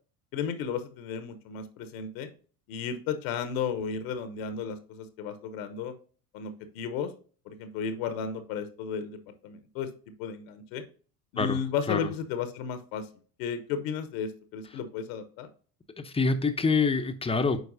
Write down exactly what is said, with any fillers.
Créeme que lo vas a tener mucho más presente, y ir tachando o ir redondeando las cosas que vas logrando con objetivos, por ejemplo, ir guardando para esto del departamento, este tipo de enganche, l Claro, vas a ver que claro. se te va a hacer más fácil, ¿qué qué opinas de esto? ¿Crees que lo puedes adaptar? Eh, fíjate que, claro.